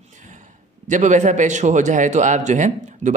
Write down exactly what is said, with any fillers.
जब वैसा page show हो जाए तो आप जो है दोबारा